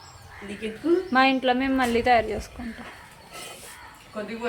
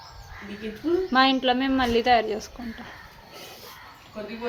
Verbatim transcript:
మా ఇంట్లో మేము మళ్ళీ తయారు చేసుకుంటాం.